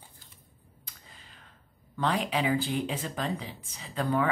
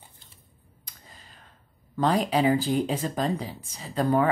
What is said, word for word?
My energy is abundance. The more